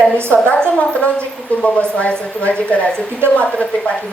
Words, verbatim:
त्यांनी स्वतःचं मात्र जे कुटुंब बसवायचं किंवा जे करायचं तिथं मात्र ते पाठी